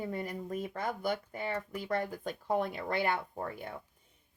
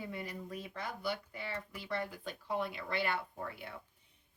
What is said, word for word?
Moon in Libra. Look there, Libra, that's like calling it right out for you.